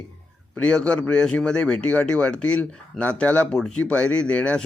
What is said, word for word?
प्रियकर प्रेयसीमध्ये भेटीगाठी वाढतील. नात्याला पुढची पायरी देण्यास